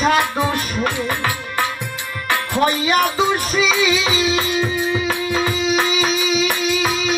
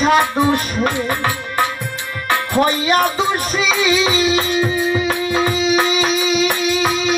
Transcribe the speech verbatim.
দোষে হইয়া দোষী